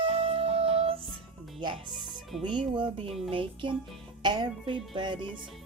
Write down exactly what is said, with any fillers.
Yes, we will be making everybody's